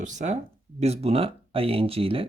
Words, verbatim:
Biz buna ing ile